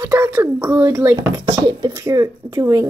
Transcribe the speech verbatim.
That's a good like tip if you're doing